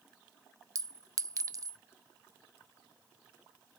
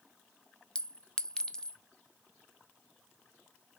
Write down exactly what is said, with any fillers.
(no speech)